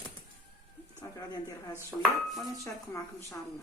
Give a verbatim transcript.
Tekrar yeniden terhas şöyle. Onu şarkı معكم إن شاء الله.